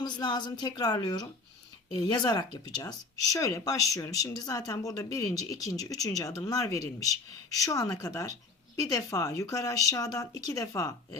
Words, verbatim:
lazım. Tekrarlıyorum. E, yazarak yapacağız. Şöyle başlıyorum. Şimdi zaten burada birinci, ikinci, üçüncü adımlar verilmiş. Şu ana kadar bir defa yukarı aşağıdan, iki defa e,